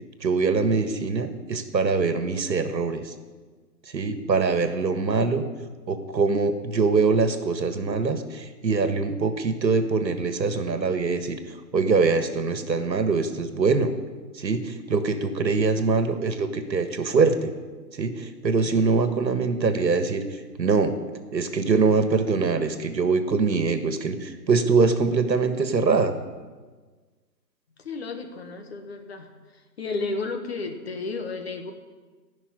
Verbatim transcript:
yo voy a la medicina es para ver mis errores, ¿sí? Para ver lo malo o cómo yo veo las cosas malas y darle un poquito de ponerle sazón a la vida y decir, oiga, vea, esto no es tan malo, esto es bueno, ¿sí? Lo que tú creías malo es lo que te ha hecho fuerte, ¿sí? Pero si uno va con la mentalidad de decir, no, es que yo no voy a perdonar, es que yo voy con mi ego, es que, pues tú vas completamente cerrada. Sí, lógico, ¿no? Eso es verdad. Y el ego, lo que te digo, el ego